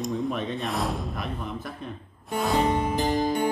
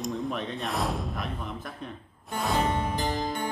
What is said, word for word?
Nguyễn mời cả nhà tham khảo những phần âm sắc nha.